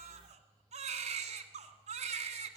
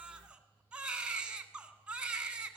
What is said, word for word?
(no speech)